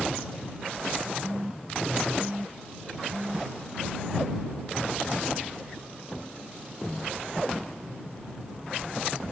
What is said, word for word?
(no speech)